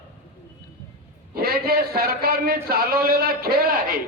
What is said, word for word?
हे जे सरकारने चालवलेला खेळ आहे